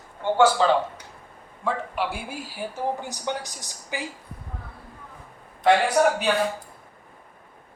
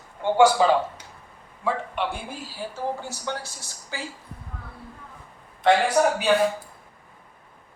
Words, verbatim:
Focus बढ़ाओ, but अभी भी है तो वो प्रिंसिपल एक्सिस पे ही, पहले ऐसा रख दिया था।